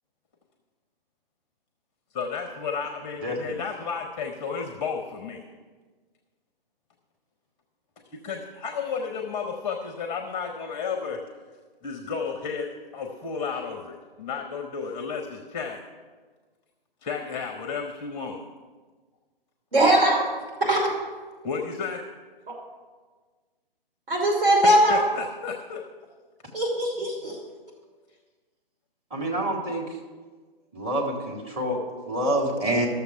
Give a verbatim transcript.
So that's what I mean. That's, that's what I take. So it's both for me. Because I'm one of them motherfuckers that I'm not gonna ever just go ahead or full out of it. Not gonna do it unless it's Chat. Chat can have whatever she wants. What you say? I just said that. I mean, I don't think love and control, love and